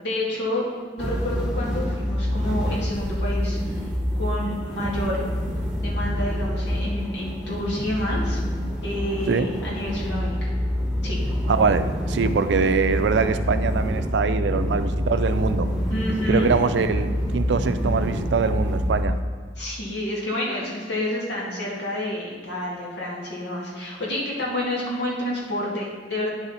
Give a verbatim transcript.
De hecho, no recuerdo cuándo fuimos como el segundo país con mayor demanda, digamos, en, en tours y demás, eh, ¿sí? A nivel Sudamérica. Sí. Ah, vale. Sí, porque de, es verdad que España también está ahí de los más visitados del mundo. Uh-huh. Creo que éramos el quinto o sexto más visitado del mundo, España. Sí, es que bueno, es que ustedes están cerca de Italia, Francia y demás. Oye, ¿qué tan bueno es como el transporte? De verdad.